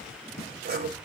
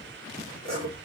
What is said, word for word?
(no speech)